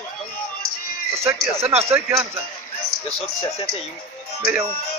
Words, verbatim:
Você, você nasceu em que ano, Zé? Eu sou de sessenta e um. sessenta e um.